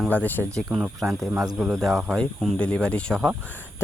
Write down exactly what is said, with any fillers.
বাংলাদেশের যে কোনো প্রান্তে মাছগুলো দেওয়া হয় হোম ডেলিভারি সহ।